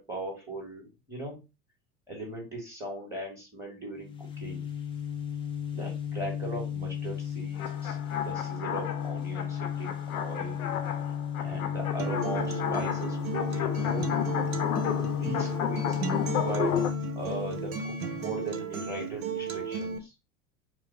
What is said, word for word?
powerful, you know, element is sound and smell during cooking. The crackle of mustard seeds, the sizzle of onions hitting oil, and the aroma of spices from your throat. These cues guide uh, the cook more than any written instructions.